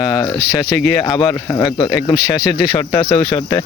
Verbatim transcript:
শেষে গিয়ে আবার একদম শেষের যে শটটা আছে ওই শটটা